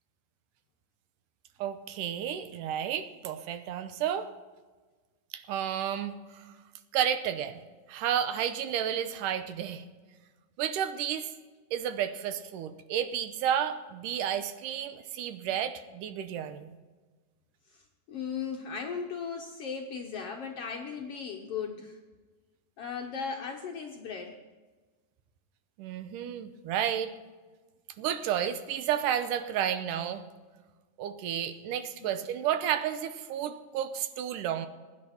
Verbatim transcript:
Okay, right. Perfect answer. Um, Correct again. How hygiene level is high today. Which of these is a breakfast food? A. Pizza, B. Ice cream, C. Bread, D. Biryani. Mm, I want to say pizza, but I will be good. Uh, the answer is bread. Mm-hmm. Right. Good choice. Pizza fans are crying now. Okay, next question. What happens if food cooks too long?